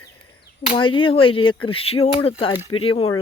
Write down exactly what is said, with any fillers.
വലിയ വലിയ കൃഷിയോട് താല്പര്യമുള്ള